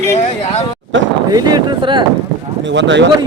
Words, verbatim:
daily ಇಟ್ರಿ ಸರ ನೀವು ಒಂದು ಐವತ್ತು